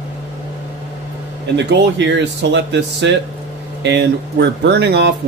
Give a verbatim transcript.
And the goal here is to let this sit, and we're burning off